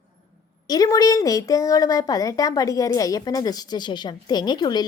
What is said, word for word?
ഇരുമുടിയിൽ നെയ്ത്തേങ്ങകളുമായി പതിനെട്ടാം പടി കയറി അയ്യപ്പനെ ദർശിച്ച ശേഷം തെങ്ങയ്ക്കുള്ളിൽ